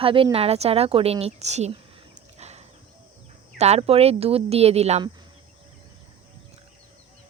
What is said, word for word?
ভাবে নাড়াচাড়া করে নিচ্ছি। তারপরে দুধ দিয়ে দিলাম।